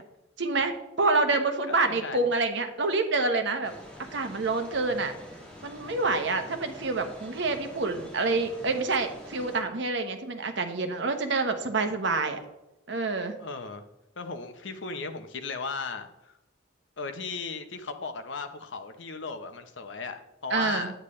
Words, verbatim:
จริงไหมพอเราเดินบนฟุตบาทในกรุงอะไรเงี้ยเรารีบเดินเลยนะแบบอากาศมันร้อนเกินอ่ะมันไม่ไหวอ่ะถ้าเป็นฟิลแบบกรุงเทพญี่ปุ่นอะไรเอ้ยไม่ใช่ฟิลต่างประเทศอะไรเงี้ยที่มันอากาศเย็นเราจะเดินแบบสบายๆอ่ะเออเออแล้วผมพี่พูดอย่างนี้ผมคิดเลยว่าเออที่ที่เขาบอกกันว่าภูเขาที่ยุโรปอะมันสวยอะเพราะว่า